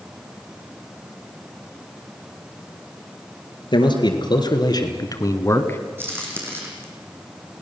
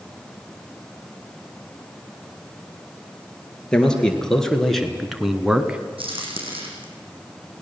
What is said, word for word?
There must be a close relation between work